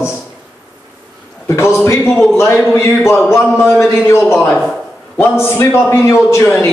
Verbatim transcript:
Because people will label you by one moment in your life, one slip up in your journey,